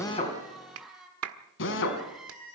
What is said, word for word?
(no speech)